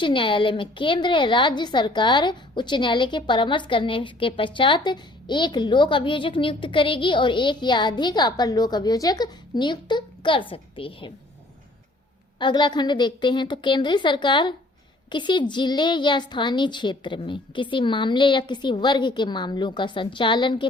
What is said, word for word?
उच्च न्यायालय में केंद्र या राज्य सरकार उच्च न्यायालय के परामर्श करने के पश्चात एक लोक अभियोजक नियुक्त करेगी और एक या अधिक अपर लोक अभियोजक नियुक्त कर सकती है। अगला खंड देखते हैं। तो केंद्रीय सरकार किसी जिले या स्थानीय क्षेत्र में किसी मामले या किसी वर्ग के मामलों का संचालन के